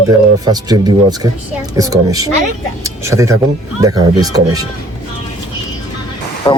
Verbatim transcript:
আমরা first trip দিব আজকে স্কমিশ। সাথে থাকুন, দেখা হবে স্কমিশে।